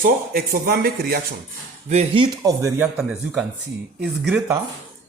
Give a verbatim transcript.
So exothermic reaction, the heat of the reactant, as you can see, is greater